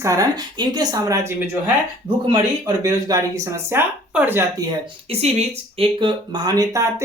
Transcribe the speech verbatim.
कारण इनके साम्राज्य में जो है भूखमरी और बेरोजगारी की समस्या बढ़ जाती है। इसी बीच एक महानेता